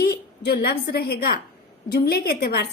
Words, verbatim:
जो लफ्ज रहेगा जुमले के एतबार